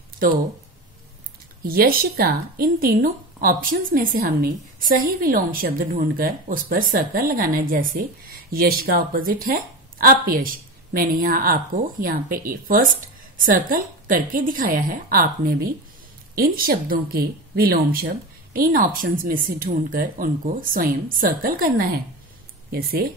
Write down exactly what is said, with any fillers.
तो यश का इन तीनों ऑप्शंस में से हमने सही विलोम शब्द ढूंढकर उस पर सर्कल लगाना है। जैसे यश का ऑपोजिट है अपयश। मैंने यहाँ आपको यहाँ पे फर्स्ट सर्कल करके दिखाया है। आपने भी इन शब्दों के विलोम शब्द इन ऑप्शंस में से ढूंढकर उनको स्वयं सर्कल करना है। जैसे